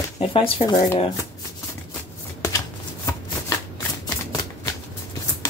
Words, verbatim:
Advice for Virgo.